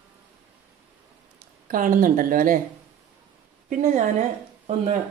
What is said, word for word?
കാണുന്നുണ്ടല്ലോ അല്ലേ. പിന്നെ ഞാൻ ഒന്ന്